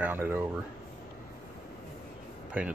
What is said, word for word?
Round it over. Painted